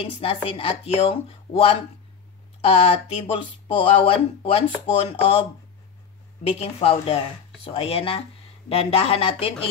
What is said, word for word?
natin at yung one uh, tablespoon, uh, one, one spoon of baking powder. So, ayan na. Dandahan natin.